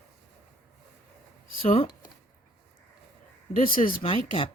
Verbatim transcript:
So this is my cap.